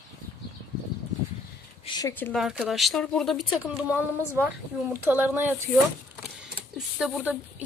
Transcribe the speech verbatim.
Şu şekilde arkadaşlar. Burada bir takım dumanlımız var. Yumurtalarına yatıyor. Üstte burada